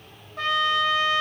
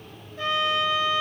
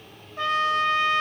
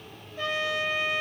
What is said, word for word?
(no speech)